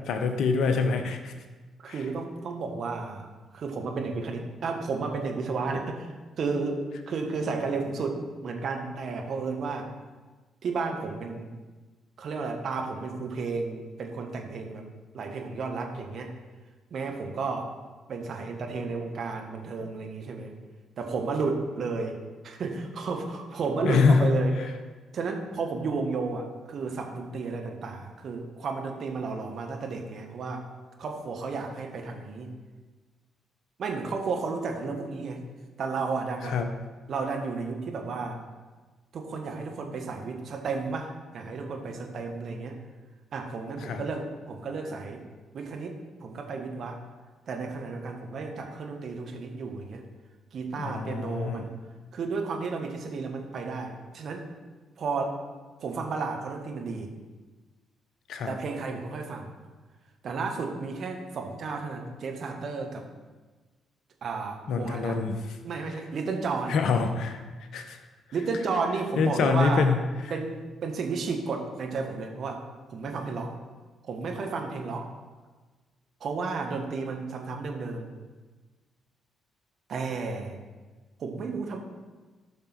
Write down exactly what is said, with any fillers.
สายดนตรีด้วยใช่ไหมคือต้องต้องบอกว่าคือผมมาเป็นเด็กวิทย์คณิตอ่ะผมมาเป็นเด็กวิศวะนะคือคือคือสายการเรียนผมสุดเหมือนกันแต่พอเผอิญว่าที่บ้านผมเป็นเขาเรียกว่าอะไรตาผมเป็นครูเพลงเป็นคนแต่งเพลงแบบหลายเพลงของยอดรักอย่างเงี้ยแม่ผมก็เป็นสายเอนเตอร์เทนในวงการบันเทิงอะไรอย่างงี้ใช่ไหมแต่ผมมาหลุดเลยผมมาหลุดออกไปเลยฉะนั้นพอผมอยู่วงโยอ่ะคือศัพท์ดนตรีอะไรต่างๆคือความเป็นดนตรีมันหล่อหลอมมาตั้งแต่เด็กไงเพราะว่าครอบครัวเขาอยากให้ไปทางนี้ไม่เหมือนครอบครัวเขารู้จักเรื่องพวกนี้ไงแต่เราอ่ะดันครับเราดันอยู่ในยุคที่แบบว่าทุกคนอยากให้ทุกคนไปสายวิทย์สเต็มป่ะอยากให้ทุกคนไปสเต็มอะไรเงี้ยอ่ะผมนั้นผมก็เลือกผมก็เลือกสายวิทย์คณิตผมก็ไปวิทย์วะแต่ในขณะเดียวกันผมก็ยังจับเครื่องดนตรีทุกชนิดอยู่อย่างเงี้ยกีตาร์เปียโนมันคือด้วยความที่เรามีทฤษฎีแล้วมันไปได้ฉะนั้นพอผมฟังบัลลาดเพราะดนตรีมันดีแต่เพลงใครผมไม่ค่อยฟังแต่ล่าสุดมีแค่สองเจ้าเท่านั้นเจฟซาเตอร์กับอ่านนทนนท์ไม่ไม่ใช่ลิตเติ้ลจอห์นลิตเติ้ลจอห์นนี่ผมบอกเลยว่าเป็นเป็นสิ่งที่ฉีกกฎในใจผมเลยเพราะว่าผมไม่ฟังเพลงล็อกผมไม่ค่อยฟังเพลงล็อกเพราะว่าดนตรีมันซ้ำๆเดิมๆแต่ผมไม่รู้ทำ